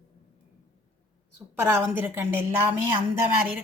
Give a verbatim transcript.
சூப்பராக வந்திருக்கண்டு எல்லாமே அந்த மாதிரி